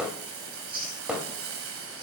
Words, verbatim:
(no speech)